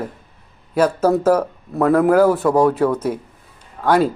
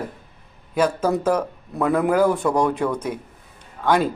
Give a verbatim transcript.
हे अत्यंत मनमिळावू स्वभावाचे होते आणि